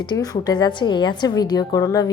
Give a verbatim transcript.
TV ফুটে যাচ্ছে, এই আছে ভিডিও করো না।